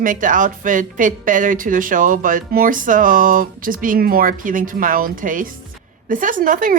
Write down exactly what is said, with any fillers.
make the outfit fit better to the show, but more so just being more appealing to my own tastes. This has nothing